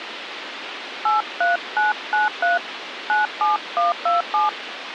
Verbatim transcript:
(no speech)